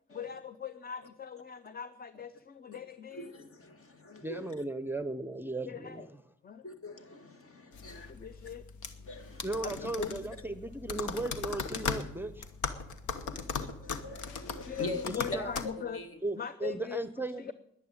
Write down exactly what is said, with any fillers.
Whatever Poison Ivy told him, and I was like, that's true, what they did? Yeah, I remember now. Yeah, I remember now. Yeah, I remember now. What? Shit. You know what I told her? I said, bitch, you get a new boyfriend over three months, bitch. Yeah, she was and, and, and, and,